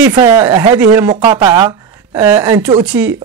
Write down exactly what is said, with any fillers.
كيف هذه المقاطعة أن تؤتي